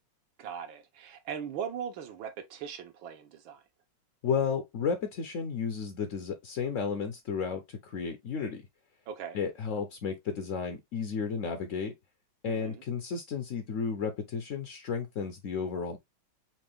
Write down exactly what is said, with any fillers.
Got it. And what role does repetition play in design? Well, repetition uses the des- same elements throughout to create unity. Okay. It helps make the design easier to navigate, and Mm-hmm. consistency through repetition strengthens the overall.